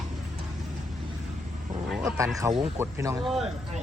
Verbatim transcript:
โอ้ปันเขาวงกดพี่น้อง